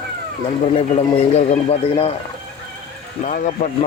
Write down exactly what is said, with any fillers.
நண்பர்களே, இப்போ நம்ம எங்கே இருக்கோன்னு பார்த்தீங்கன்னா நாகப்பட்டினம்